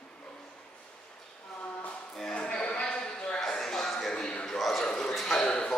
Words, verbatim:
And I think it's getting your jaws are a little tired of